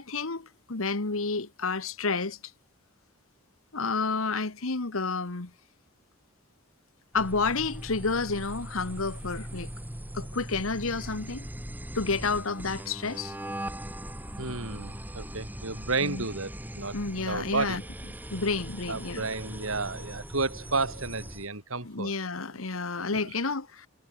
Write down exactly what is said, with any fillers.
think when we are stressed, uh, I think um, our body triggers, you know, hunger for like a quick energy or something to get out of that stress. Hmm. Okay. Your brain do that, not Mm, yeah, our yeah. body. Brain, brain, Our yeah. brain, yeah, yeah, towards fast energy and comfort. Yeah, yeah. Like, you know,